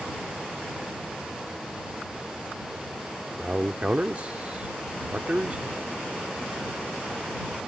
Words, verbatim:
Round counters, reflectors.